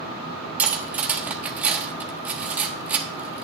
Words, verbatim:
(no speech)